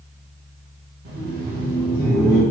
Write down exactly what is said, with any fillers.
(no speech)